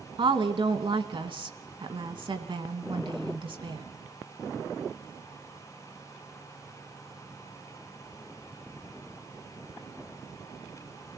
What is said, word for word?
"Polly don't like us," at last said Van one day in despair.